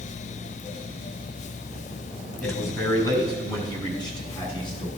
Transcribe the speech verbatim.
It was very late when he reached Hattie's door.